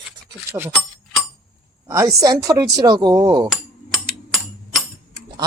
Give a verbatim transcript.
아이 센터를 치라고.